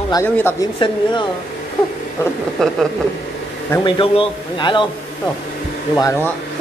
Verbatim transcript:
Là giống như tập diễn sinh vậy đó. Này không miền Trung luôn, bạn ngại luôn. Vô bài luôn á.